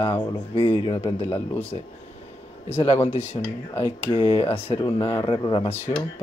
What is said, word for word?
los vidrios, no prender las luces. Esa es la condición. Hay que hacer una reprogramación